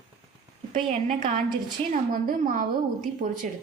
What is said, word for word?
இப்போ எண்ணெய் காஞ்சிருச்சு, நம்ம வந்து மாவு ஊற்றி பொரிச்சு எடுத்து